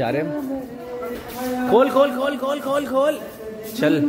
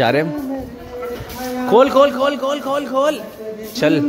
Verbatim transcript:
जा रहे हम। खोल खोल खोल खोल खोल खोल चल।